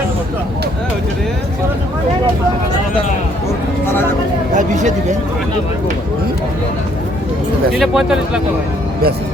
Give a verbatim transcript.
বিশে দিবেন পঁয়তাল্লিশ লাখ